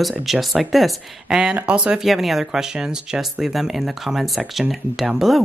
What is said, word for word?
just like this. And also, if you have any other questions, just leave them in the comment section down below.